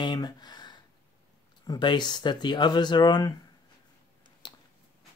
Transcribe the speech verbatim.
same base that the others are on.